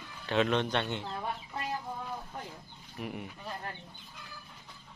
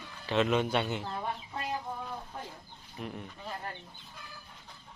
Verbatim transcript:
Daun loncang iki. Bawang pre apa apa ya? Heeh.